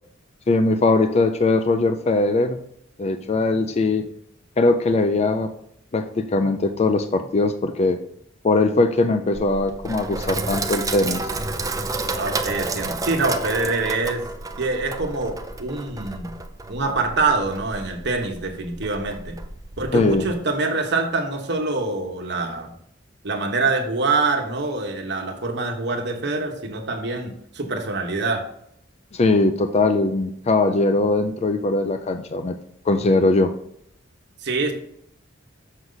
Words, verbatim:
Sí, mi favorito de hecho es Roger Federer. De hecho, a él sí creo que le veía prácticamente todos los partidos porque por él fue que me empezó a, como a gustar tanto el tenis. Sí, entiendo. Sí, no, Federer es, y es como un, un apartado, ¿no? En el tenis, definitivamente. Porque Sí, muchos también resaltan no solo la, la manera de jugar, ¿no? Eh, la, la forma de jugar de Federer, sino también su personalidad. sí, total, un caballero dentro y fuera de la cancha, me considero yo. Sí,